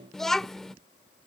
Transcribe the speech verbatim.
Yes.